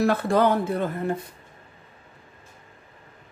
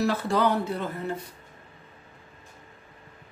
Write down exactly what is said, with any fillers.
ناخدوها ونديروها هنا